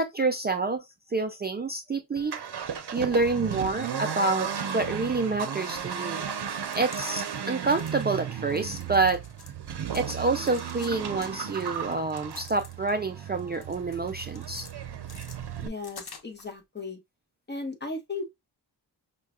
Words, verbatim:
Let yourself feel things deeply, you learn more about what really matters to you. It's uncomfortable at first, but it's also freeing once you um, stop running from your own emotions. Yes, exactly. And I think